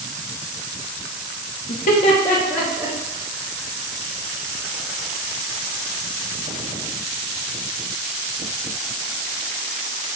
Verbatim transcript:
(no speech)